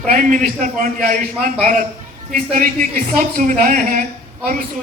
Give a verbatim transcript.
prime minister fund या आयुष्मान भारत, इस तरीके की सब सुविधाएं हैं और उस